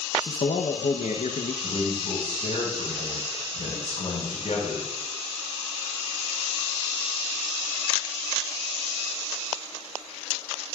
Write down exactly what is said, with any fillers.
Since the law won't hold me, here can be... These will stare to him, then exclaim together.